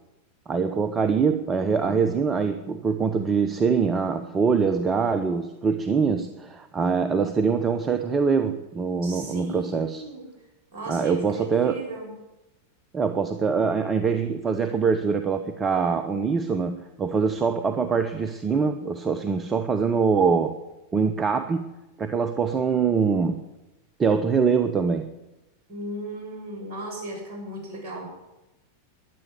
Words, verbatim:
Aí eu colocaria a resina, aí por conta de serem folhas, galhos, frutinhas, elas teriam até um certo relevo no, no, no processo. Nossa, ah, eu posso até, é, eu posso até, ao invés de fazer a cobertura para ela ficar uníssona, eu vou fazer só a parte de cima, só, assim, só fazendo o, o encape para que elas possam ter alto relevo também. Hum, nossa, ia ficar muito legal.